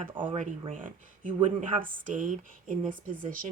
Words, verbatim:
have already ran. You wouldn't have stayed in this position